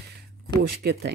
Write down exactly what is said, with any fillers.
Kruszkie tem.